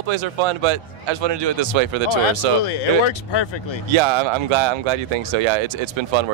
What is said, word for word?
Plays are fun, but I just want to do it this way for the oh, tour. Absolutely. So it, it works perfectly. Yeah, I'm, I'm glad. I'm glad you think so. Yeah, it's it's been fun working.